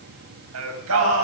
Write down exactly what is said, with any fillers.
Go!